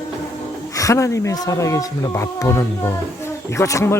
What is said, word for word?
하나님의 살아계심을 맛보는 거, 이거 정말